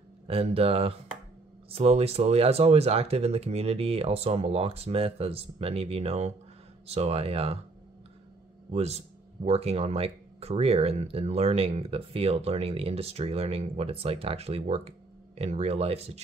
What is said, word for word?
and uh, slowly, slowly, as always, active in the community. Also, I'm a locksmith, as many of you know, so I uh, was working on my career and, and learning the field, learning the industry, learning what it's like to actually work in real life situations.